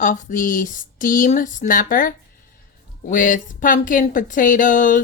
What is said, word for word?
of the steam snapper with pumpkin, potatoes,